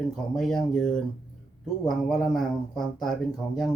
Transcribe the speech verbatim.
เป็นของไม่ยั่งยืนทุวังวรนังความตายเป็นของยั่ง